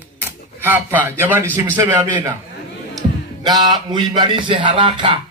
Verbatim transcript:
hapa. Jamani, simseme amina. Na muimalize haraka.